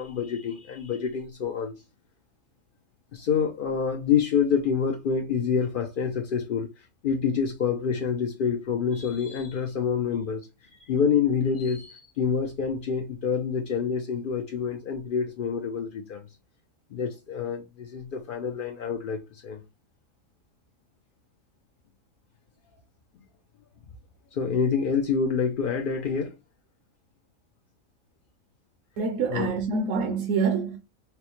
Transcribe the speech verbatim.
budgeting and budgeting so on. So uh, this shows the teamwork made easier, faster, and successful. It teaches cooperation, respect, problem solving, and trust among members. Even in villages, teamwork can cha- turn the challenges into achievements and creates memorable results. That's uh, this is the final line I would like to say. So anything else you would like to add at here? I'd like to Uh, add some points here.